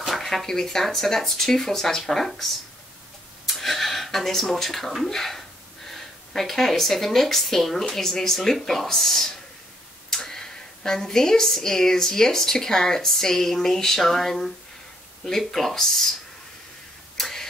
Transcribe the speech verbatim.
quite happy with that. So that's two full-size products, and there's more to come. Okay, so the next thing is this lip gloss. And this is Yes to Carrot C Me Shine Lip Gloss.